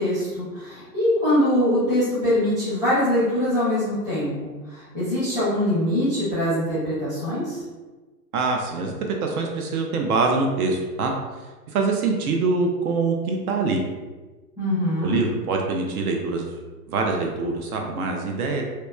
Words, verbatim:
texto. E quando o texto permite várias leituras ao mesmo tempo, existe algum limite para as interpretações? Ah, sim, as interpretações precisam ter base no texto, tá? E fazer sentido com quem está ali. O Uhum. livro pode permitir leituras, várias leituras, sabe? Mas a ideia